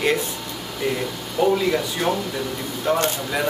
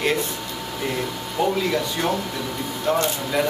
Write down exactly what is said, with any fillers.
Es eh, obligación de los diputados de la Asamblea